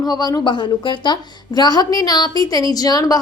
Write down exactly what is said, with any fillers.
હોવાનું બહાનું કરતા ગ્રાહકને ના આપી તેની જાણ બહાર